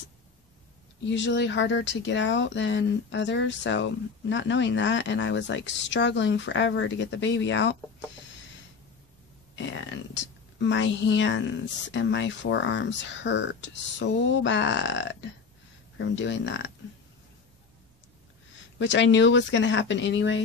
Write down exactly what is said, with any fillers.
usually harder to get out than others, so not knowing that, and I was like struggling forever to get the baby out, and my hands and my forearms hurt so bad from doing that, which I knew was going to happen anyway.